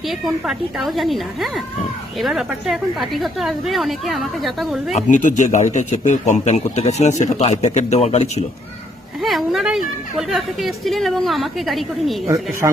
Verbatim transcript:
কে কোন পার্টি তাও জানি না। হ্যাঁ, এবার ব্যাপারটা এখন পার্টিগত আসবে, অনেকে আমাকে যাতা বলবে। আপনি তো যে গাড়িটা চেপে কমপ্লেন করতে গেছিলেন সেটা তো আই প্যাকেট দেওয়ার গাড়ি ছিল। হ্যাঁ, ওনারাই কলকাতা থেকে এসেছিলেন এবং আমাকে গাড়ি করে নিয়ে গেছিলেন।